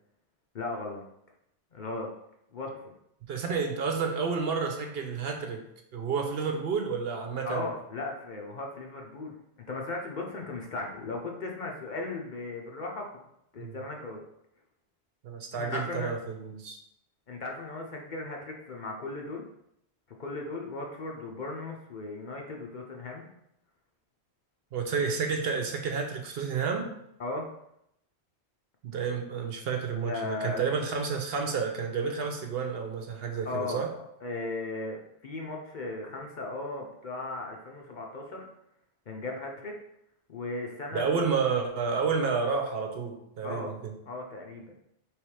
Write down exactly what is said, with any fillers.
لا غلط. غلط. واتفورد. انت ثانية، انت قصدك اول مرة سجل هاتريك وهو في ليفربول ولا عامة؟ اه لا، في وهو في ليفربول. انت ما سمعتش، بص انت مستعجل، لو كنت تسمع السؤال ب- بالراحه كنت زمانك قلت. انا انت عارف استعجلت انا ان في النص. انت عارف ان هو سجل هاتريك مع كل دول، في كل دول واتفورد وبورنموث ويونايتد وتوتنهام. هو سجل سجل سجل هاتريك في توتنهام؟ اه. ده إيه؟ انا مش فاكر الماتش ده، كان تقريبا ده خمسة خمسة، كان جايبين خمس تجوان او مثلا حاجة زي كده، اه. صح؟ آه، في ماتش خمسة اه بتاع ألفين وسبعتاشر كان جاب هاتريك. والسنة ده اول ما اللي اول ما راح على طول تقريبا اه كده. اه تقريبا.